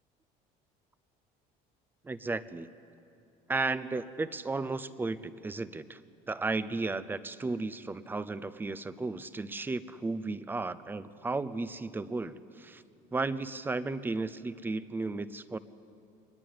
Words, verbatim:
Exactly. And uh, it's almost poetic, isn't it? The idea that stories from thousands of years ago still shape who we are and how we see the world, while we simultaneously create new myths for.